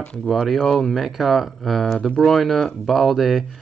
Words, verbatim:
Guardiola, Mecca, uh, De Bruyne, Balde,